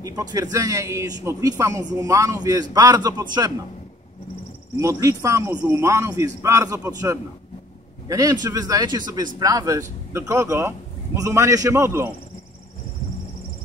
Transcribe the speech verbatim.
i potwierdzenie, iż modlitwa muzułmanów jest bardzo potrzebna. Modlitwa muzułmanów jest bardzo potrzebna. Ja nie wiem, czy wy zdajecie sobie sprawę, do kogo muzułmanie się modlą.